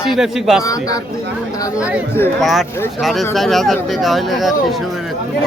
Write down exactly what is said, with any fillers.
ব্যবসায়িক বাঁচতি পাট সাড়ে চার হাজার টাকা হইলে কৃষকের